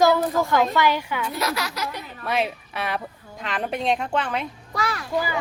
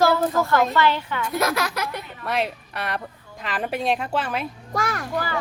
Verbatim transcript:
ตรงภูเขาไฟค่ะไม่อ่าฐานมันเป็นยังไงคะกว้างไหมกว้างกว้าง